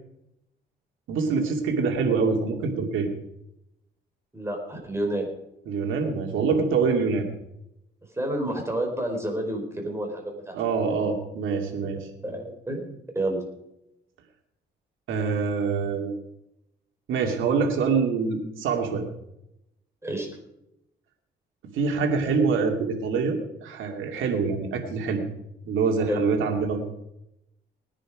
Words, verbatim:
بص التشيز كيك ده حلو قوي، فممكن تركيا. لا، اليونان. اليونان ماشي، والله كنت اقول اليونان. بس لا، من المحتويات بقى الزبادي والكريمة والحاجات بتاعت اه اليونان. اه ماشي ماشي. يلا. آه ماشي، هقول لك سؤال صعب شويه. قشطة. في حاجه حلوه ايطاليه، ح- حلو يعني اكل حلو، اللي هو زي حلو. الحلويات عندنا.